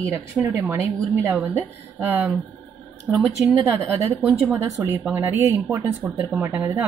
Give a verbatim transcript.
லக்ஷ்மணனுடைய மனைவி ஊர்மிளாவை வந்து ரொம்ப சின்னதாக, அதாவது கொஞ்சமாக தான் சொல்லியிருப்பாங்க, நிறைய இம்பார்ட்டன்ஸ் கொடுத்துருக்க மாட்டாங்க. அதுதான்